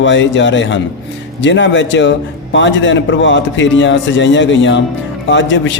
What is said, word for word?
ਕਰਵਾਏ ਜਾ ਰਹੇ ਹਨ, ਜਿਨ੍ਹਾਂ ਵਿੱਚ ਪੰਜ ਦਿਨ ਪ੍ਰਭਾਤ ਫੇਰੀਆਂ ਸਜਾਈਆਂ ਗਈਆਂ। ਅੱਜ